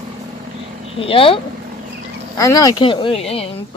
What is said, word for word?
Yep. I know I can't really aim.